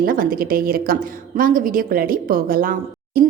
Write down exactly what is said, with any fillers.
வந்துக்கிட்டே இருக்கும். வாங்க வீடியோக்குள்ளாடி போகலாம். இந்த